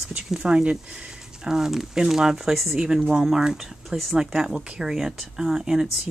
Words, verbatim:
but you can find it um, in a lot of places, even Walmart, places like that will carry it, uh, and it's